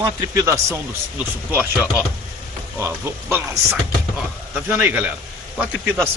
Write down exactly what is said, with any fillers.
Uma trepidação do, do suporte, ó, ó, ó, vou balançar aqui, ó, tá vendo aí, galera? Com a trepidação